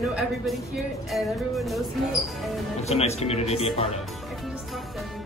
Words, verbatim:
I know everybody here and everyone knows me. And it's a nice community to be a part of. I can just talk to everyone.